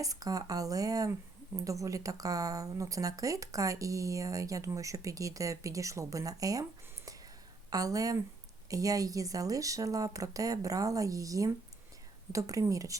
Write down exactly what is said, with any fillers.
китайська, але доволі така, ну це накидка, і я думаю, що підійде, підійшло би на М. Але я її залишила, проте брала її до примірочної.